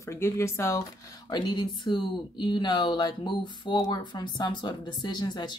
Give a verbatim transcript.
forgive yourself or needing to, you know, like move forward from some sort of decisions that